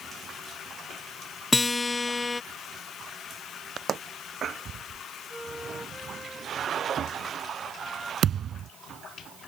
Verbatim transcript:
(no speech)